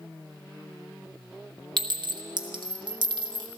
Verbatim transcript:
(no speech)